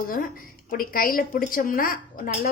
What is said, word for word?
இப்படி கையில் பிடிச்சோம்னா நல்லா